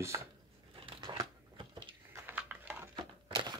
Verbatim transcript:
Peace.